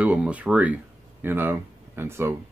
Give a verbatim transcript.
two of them was free, you know, and so